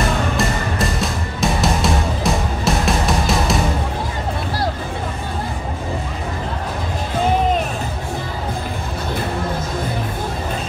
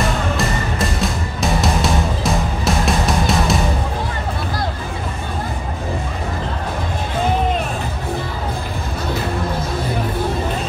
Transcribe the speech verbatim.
(no speech)